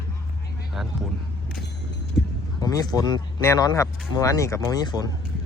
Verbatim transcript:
ร้านปูนมันมีฝนแน่นอนครับเมื่อวานนี้กับมันมีฝน